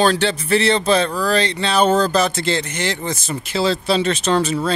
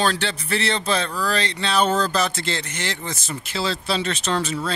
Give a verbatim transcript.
more in-depth video, but right now we're about to get hit with some killer thunderstorms and rain.